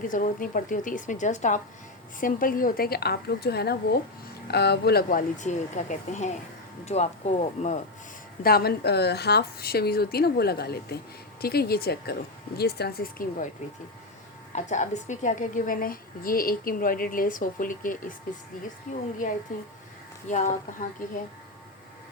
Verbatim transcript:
की ज़रूरत नहीं पड़ती होती। इसमें जस्ट आप सिंपल ये होता है कि आप लोग जो है ना वो आ, वो लगवा लीजिए, क्या कहते हैं, जो आपको दामन हाफ शमीज़ होती है ना वो लगा लेते हैं। ठीक है, ये चेक करो, ये इस तरह से इसकी एम्ब्रॉयडरी थी। अच्छा, अब इस पर क्या क्या गिवन है, ये एक एम्ब्रॉयडर्ड लेस होपफुली के इसकी स्लीव्स की होंगी आई थिंक, या कहाँ की है,